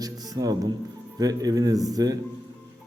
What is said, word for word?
çıktısını alın ve evinizde